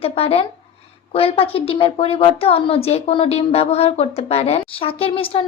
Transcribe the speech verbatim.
করতে পারেন। কোয়েল পাখির ডিমের পরিবর্তে অন্য যে কোনো ডিম ব্যবহার করতে পারেন। শাকের মিশ্রণে